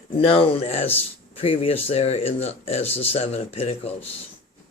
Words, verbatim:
known as previous there in the as the Seven of Pentacles.